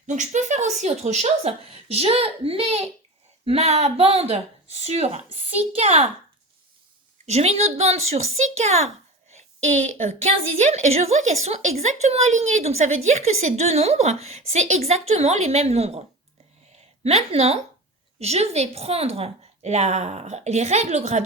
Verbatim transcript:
Donc, je peux faire aussi autre chose. Je mets ma bande sur six quarts. Je mets une autre bande sur six quarts et quinze dixièmes et je vois qu'elles sont exactement alignées. Donc, ça veut dire que ces deux nombres, c'est exactement les mêmes nombres. Maintenant, je vais prendre la, les règles gradientes.